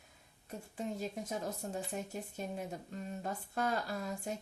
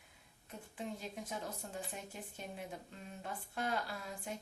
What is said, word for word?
кттың экинчи аросунда сайкес келмеди. Башка